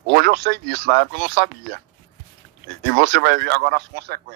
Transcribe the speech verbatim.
Hoje eu sei disso, na época eu não sabia. E você vai ver agora as consequências.